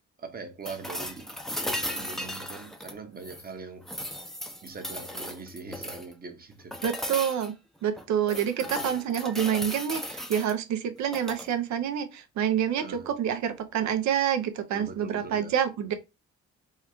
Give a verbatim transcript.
apa ya keluar dari karena banyak hal yang bisa dilakukan lagi sih selama game gitu. Betul, betul. Jadi kita kalau misalnya hobi main game nih, ya harus disiplin ya Mas ya. Misalnya nih, main gamenya hmm. cukup di akhir pekan aja gitu kan, beberapa jam udah